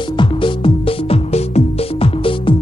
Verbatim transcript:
(no speech)